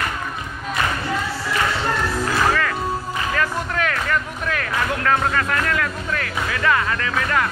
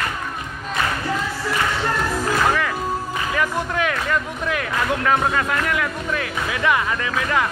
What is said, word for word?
Oke, lihat Putri, lihat Putri. Agung dalam rekasannya lihat Putri. Beda, ada yang beda.